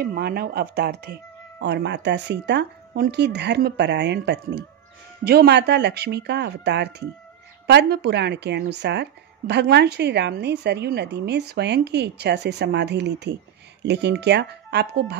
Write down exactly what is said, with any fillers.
मानव अवतार थे और माता सीता उनकी धर्मपरायण पत्नी, जो माता लक्ष्मी का अवतार थी। पद्म पुराण के अनुसार भगवान श्री राम ने सरयू नदी में स्वयं की इच्छा से समाधि ली थी। लेकिन क्या आपको